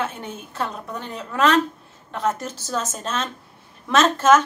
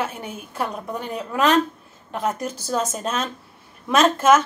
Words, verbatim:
inay kala badan inay cunaan dhaqaatiirtu sidaas ay dhahan marka